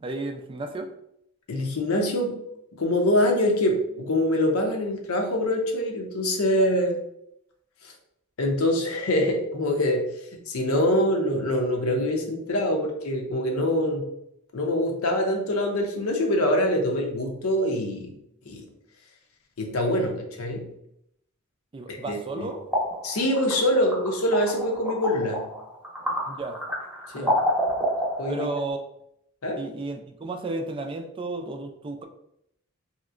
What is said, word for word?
ahí en el gimnasio? El gimnasio, como dos años, es que como me lo pagan en el trabajo, aprovecho de ir, entonces, entonces, como que si no, no, no, no creo que hubiese entrado, porque como que no, no me gustaba tanto la onda del gimnasio, pero ahora le tomé el gusto y, y, y está bueno, ¿cachai? ¿Y Eh, vas eh, solo? Sí, voy solo, voy solo, a veces voy con mi polola. Ya, Sí, ya. voy. Pero, ¿y, ¿eh? y, y cómo haces el entrenamiento? ¿O tú, tú